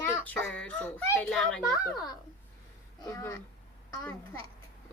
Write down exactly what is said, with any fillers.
picture. So, kailangan niya to. Uh-huh. I want to click.